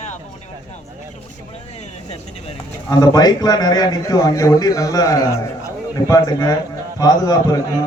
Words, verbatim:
அந்த பைக்ல நிறைய நிக்கும், அங்க ஒட்டி நல்லா நிப்பாட்டுங்க, பாதுகாப்பு இருக்கும்.